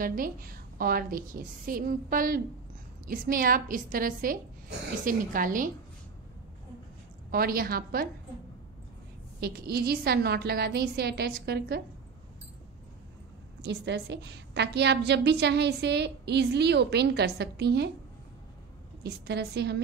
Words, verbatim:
कर दें। और देखिए सिंपल इसमें आप इस तरह से इसे निकालें और यहाँ पर एक इजी सा नॉट लगा दें इसे अटैच कर कर इस तरह से, ताकि आप जब भी चाहें इसे इजीली ओपन कर सकती हैं। इस तरह से हमें